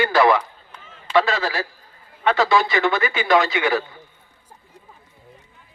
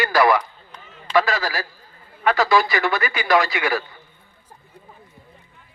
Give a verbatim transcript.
तीन धावा, पंधरा झाल्यात. आता दोन चेंडू मध्ये तीन धावांची गरज.